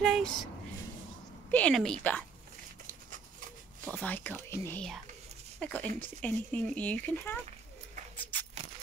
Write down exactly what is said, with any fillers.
place? The amoeba. What have I got in here? Have I got anything you can have?